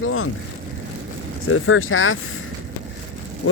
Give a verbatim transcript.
Along. So the first half